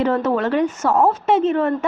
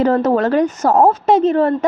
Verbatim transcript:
ಇರುವಂಥ ಒಳಗಡೆ ಸಾಫ್ಟ್ ಆಗಿರುವಂಥ